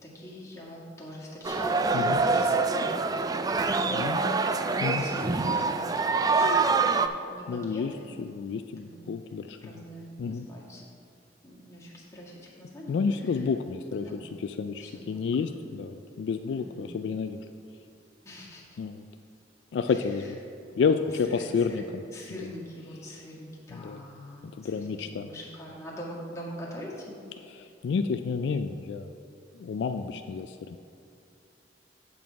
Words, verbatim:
Такие я тоже встречала. Ну, есть, есть булки большие. Не очень разбираюсь в этих названиях. Ну, они всегда с булками стараются. Вот все-таки сэндвичи всякие не есть, да, без булок особо не найдешь. Вот. А хотелось бы. Я вот скучаю по сырникам. Сырники, вот сырники, да. да. Это прям мечта. Шикарно. А дома, дома готовите? Нет, я их не умею. Я у мамы обычно ел сырник.